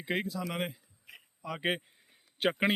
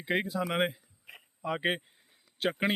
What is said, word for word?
ਕਈ ਕਿਸਾਨਾਂ ਨੇ ਆ ਕੇ ਚੱਕਣੀ